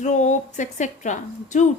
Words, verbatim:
ropes, et cetera. Jute.